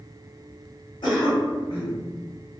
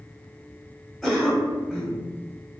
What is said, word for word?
(no speech)